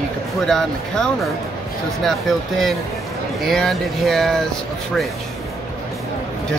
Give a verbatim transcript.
You can put on the counter, so it's not built in, and it has a fridge.